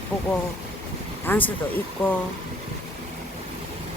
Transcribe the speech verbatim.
예쁘고 단수도 있고